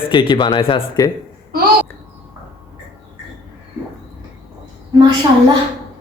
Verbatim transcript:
কে কি বানাইছে আজকে? মাশাআল্লাহ